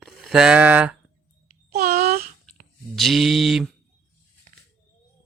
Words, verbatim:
ث ث جيم